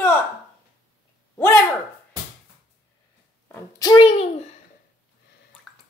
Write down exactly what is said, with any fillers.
Uh, whatever. I'm dreaming.